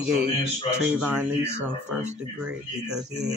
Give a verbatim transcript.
He gave Trayvon Newsom first degree because he had